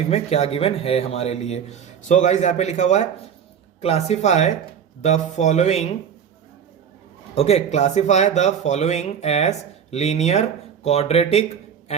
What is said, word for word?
में क्या गिवन है हमारे लिए। सो so गाइस यहाँ पे लिखा हुआ है classify the following, okay, classify the following as linear, quadratic